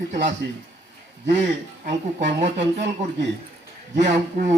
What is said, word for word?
चलासी जे हमको कर्म चंचल करके जे हमको